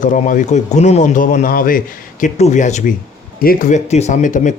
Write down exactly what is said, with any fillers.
કરવામાં આવી, કોઈ ગુનો નોંધવામાં ના આવે, કેટલું વ્યાજબી? એક વ્યક્તિ સામે તમે